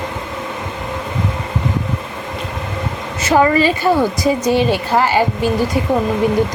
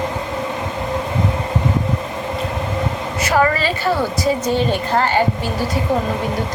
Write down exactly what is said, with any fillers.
সরলরেখা হচ্ছে যে রেখা এক বিন্দু থেকে অন্য বিন্দুতে